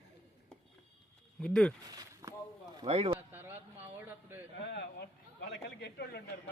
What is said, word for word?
గుద్దు వైడ్ తర్వాత మా వాడు అప్పుడు వాళ్ళకి గెట్టోళ్ళు ఉంటారు.